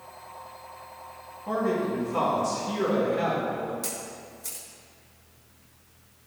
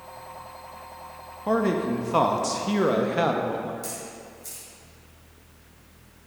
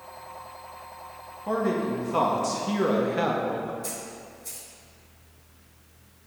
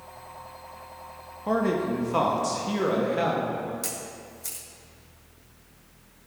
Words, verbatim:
Heartaching thoughts, here I have.